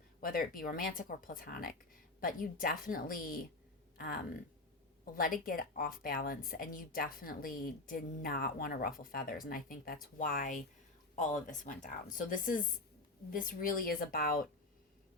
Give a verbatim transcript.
whether it be romantic or platonic, but you definitely um, let it get off balance, and you definitely did not want to ruffle feathers. And I think that's why all of this went down. So this is, this really is about